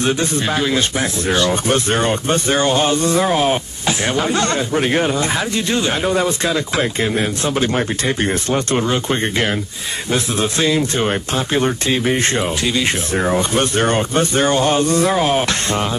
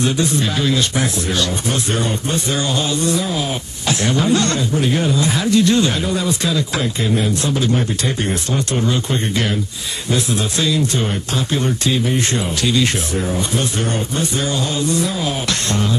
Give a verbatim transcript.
This is You're doing this backwards. Zero, plus zero, plus zero, zero. Yeah, well, that's pretty good, huh? How did you do that? I know that was kind of quick, and, and somebody might be taping this. Let's do it real quick again. This is the theme to a popular T V show. T V show. Zero, plus zero, plus zero, zero. Uh,